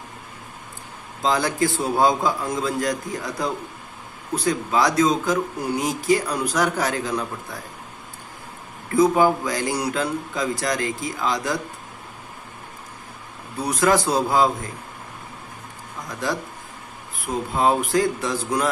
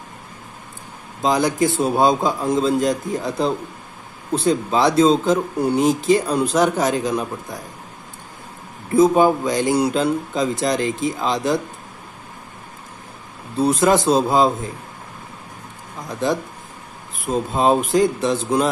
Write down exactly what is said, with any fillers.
बालक के स्वभाव का अंग बन जाती है, अतः उसे बाध्य होकर उन्हीं के अनुसार कार्य करना पड़ता है। ड्यूक ऑफ वेलिंगटन का विचार है कि आदत दूसरा स्वभाव है, आदत स्वभाव से दस गुना